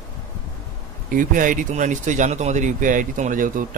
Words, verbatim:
UPI ID তোমরা নিশ্চয়ই জানো তোমাদের ইউপিআই আইডি, তোমরা যেহেতু